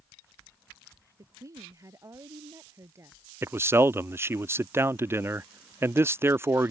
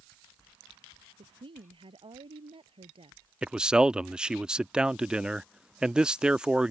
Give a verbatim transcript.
The queen had already met her death. It was seldom that she would sit down to dinner, and this therefore